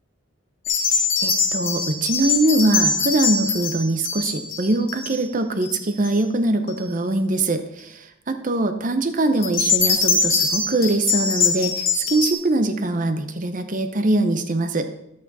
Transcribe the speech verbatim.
えっと、うちの犬は普段のフードに少しお湯をかけると食いつきが良くなることが多いんです。あと、短時間でも一緒に遊ぶとすごく嬉しそうなので、スキンシップの時間はできるだけ取るようにしてます。